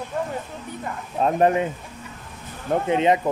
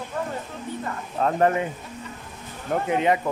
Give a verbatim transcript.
Ándale. No quería comer.